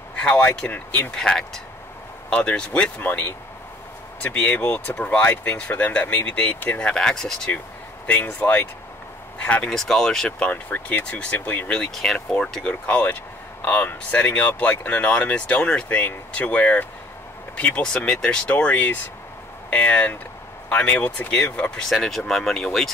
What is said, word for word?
how I can impact others with money to be able to provide things for them that maybe they didn't have access to. Things like having a scholarship fund for kids who simply really can't afford to go to college. Um, setting up like an anonymous donor thing to where people submit their stories and I'm able to give a percentage of my money away to